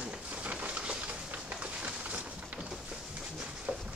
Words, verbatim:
(no speech)